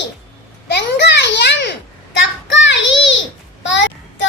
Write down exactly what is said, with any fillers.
வெங்காயம், தக்காளி,